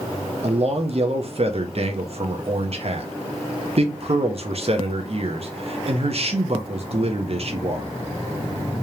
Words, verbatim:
A long yellow feather dangled from her orange hat. Big pearls were set in her ears, and her shoe buckles glittered as she walked.